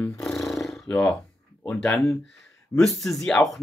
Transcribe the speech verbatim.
Ja, und dann müsste sie auch